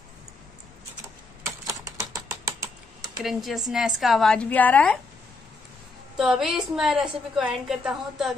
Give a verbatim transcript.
Crunchiness का आवाज भी आ रहा है। तो अभी इसमें रेसिपी को एंड करता हूँ। तो